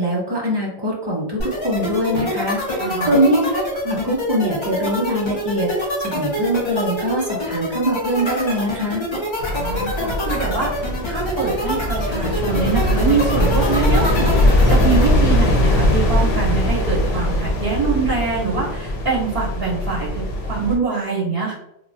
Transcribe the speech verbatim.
แล้วก็อนาคตของทุกๆคนด้วยนะคะวันนี้ถ้าหากทุกคนอยากจะรู้รายละเอียดจะของเพื่อนเองก็สอบถามเข้ามาเพิ่มได้เลยนะคะแต่ว่าถ้าเปิดให้ประชาชนเลยนะคะมีส่วนร่วมเยอะจะมีวิธีไหนนะคะที่ป้องกันไม่ให้เกิดความขัดแย้งรุนแรงหรือว่าแบ่งฝักแบ่งฝ่ายความวุ่นวายอย่างเงี้ย